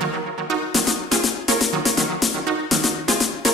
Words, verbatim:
(no speech)